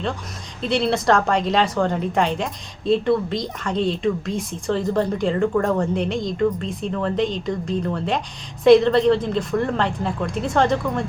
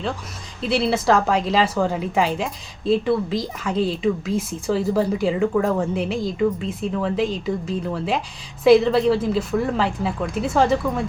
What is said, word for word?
ಇದೇನಿನ್ನ stop ಆಗಿಲ್ಲ, so ನಡೀತಾ ಇದೆ. ಎ ಟು ಬಿ ಹಾಗೆ A to B C, so ಇದು ಬಂದ್ಬಿಟ್ಟು ಎರಡು ಕೂಡ ಒಂದೇ, ಎ ಟು ಬಿ ಸಿನೂ ಒಂದೇ, ಎ ಟು ಬಿನೂ ಒಂದೇ. ಸೊ ಇದ್ರ ಬಗ್ಗೆ ಇವತ್ತು ನಿಮಗೆ ಫುಲ್ ಮಾಹಿತಿನ ಕೊಡ್ತೀನಿ. ಸೊ ಅದಕ್ಕೂ ಮುಂಚೆ